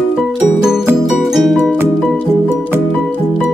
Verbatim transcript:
(no speech)